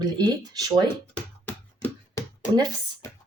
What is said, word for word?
بالايد شوي ونفس